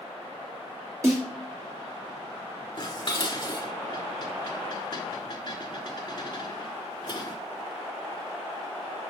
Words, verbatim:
(no speech)